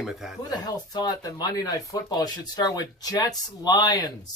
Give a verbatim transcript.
with that. Who the hell thought that Monday Night Football should start with Jets Lions?